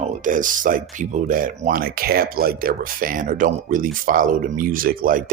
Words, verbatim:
That's like people that want to cap like they're a fan or don't really follow the music like that.